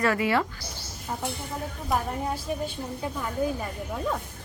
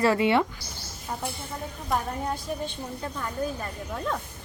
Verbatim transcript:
যদিও সকাল সকালে একটু বাগানে আসলে বেশ মনটা ভালোই লাগে বলো।